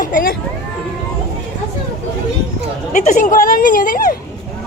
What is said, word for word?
Tayo na. Dito, singkuranan ninyo. Tayo na.